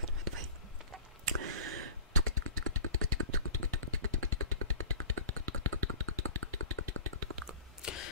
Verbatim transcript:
(no speech)